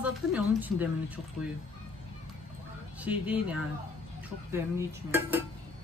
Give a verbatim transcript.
Attım ya, onun için demini çok koyu. Şey değil yani. Çok demli içmiyor.